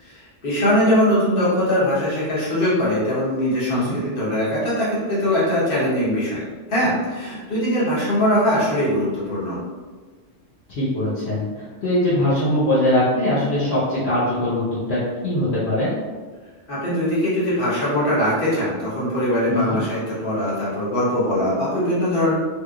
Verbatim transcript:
বিশ্বায়নে যেমন নতুন দক্ষতার ভাষা শেখার সুযোগ বাড়ে, তেমন নিজের সংস্কৃতি ধরে রাখাটা তাকে ক্ষেত্রেও একটা চ্যালেঞ্জিং বিষয়। হ্যাঁ, দুই দিকের ভারসাম্য রাখা আসলেই গুরুত্বপূর্ণ। ঠিক বলেছেন। তো এই যে ভারসাম্য বজায় রাখতে আসলে সবচেয়ে কার্যকর উদ্যোগটা কি হতে পারে? আপনি দুই দিকে যদি ভারসাম্যটা রাখতে চান, তখন পরিবারে হুম, বাংলা হুম। সাহিত্য পড়া, তারপর গল্প বলা বা বিভিন্ন ধরনের